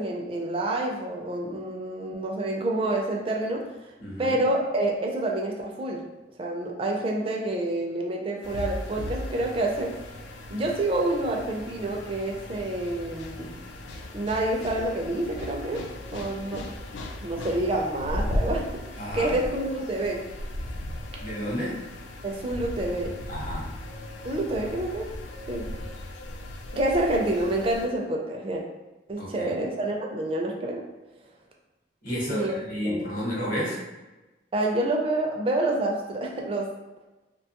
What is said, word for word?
en, en live o, o, mm, no sé bien cómo es el término, Ujú. pero eh, eso también está full. O sea, no- hay gente que le mete full a los podcasts, creo que hacen... Yo sigo uno argentino que es el... Nadie sabe lo que dice, creo que es, o no, no se diga más, algo así, que es Ajá. de Zulu T V. ¿De dónde? Es Zulu T V. Ajá. Zulu T V, creo que es. Sí. Que es argentino, me encanta ese podcast, ya. Es Ok. chévere, sale en las mañanas, creo. ¿Y eso, Y y por este, dónde lo ves? ah, yo lo veo, veo los, abstra- los